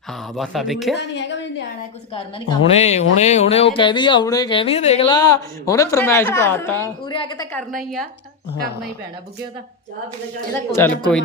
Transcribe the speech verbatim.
ਹਾਂ ਬਸ ਆ ਦੇਖਿਆ ਨਹੀਂ ਹੈਗਾ ਮੈਨੂੰ ਨਿਆਣਾ ਕੁਝ ਕਰਨਾ ਨਹੀਂ ਹੁਣੇ ਹੁਣੇ ਹੁਣੇ ਉਹ ਕਹਿੰਦੀ ਆ ਹੁਣੇ ਕਹਿੰਦੀ ਆ ਦੇਖ ਲਾ ਉਹਨੇ ਫਰਮਾਇਸ਼ ਪਾਤਾ ਉਰੇ ਆ ਕੇ ਤਾਂ ਕਰਨਾ ਹੀ ਆ ਕਰਨਾ ਹੀ ਪੈਣਾ ਬੁੱਗੇ ਉਹਦਾ ਇਹਦਾ ਚੱਲ ਕੋਈ